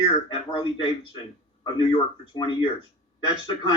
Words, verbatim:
here at Harley Davidson of New York for twenty years. That's the kind